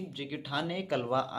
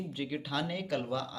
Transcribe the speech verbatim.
जे की ठाणे कलवा